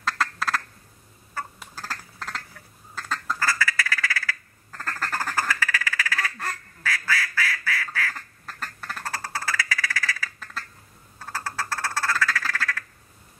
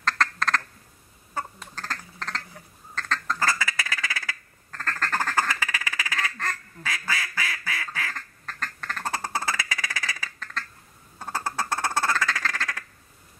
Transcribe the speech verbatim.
(no speech)